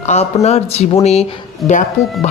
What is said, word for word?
আপনার জীবনে ব্যাপক